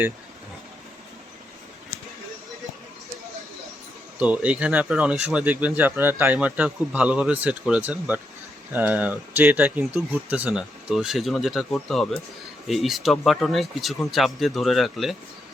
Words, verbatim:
তো এইখানে আপনারা অনেক সময় দেখবেন যে আপনারা টাইমারটা খুব ভালোভাবে সেট করেছেন, বাট ট্রেটা কিন্তু ঘুরতেছে না। তো সেই জন্য যেটা করতে হবে, এই স্টপ বাটনে কিছুক্ষণ চাপ দিয়ে ধরে রাখলে